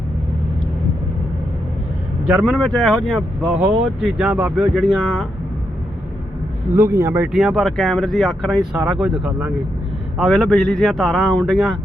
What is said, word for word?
German ਵਿੱਚ ਇਹੋ ਜਿਹੀਆਂ ਬਹੁਤ ਚੀਜ਼ਾਂ ਬਾਬਿਓ ਜਿਹੜੀਆਂ ਲੁਕੀਆਂ ਬੈਠੀਆਂ, ਪਰ ਕੈਮਰੇ ਦੀ ਅੱਖ ਰਾਹੀਂ ਸਾਰਾ ਕੁਝ ਦਿਖਾ ਲਾਂਗੇ। ਆ ਵੇਖ ਲਓ ਬਿਜਲੀ ਦੀਆਂ ਤਾਰਾਂ ਆਉਣ ਡੀਆਂ।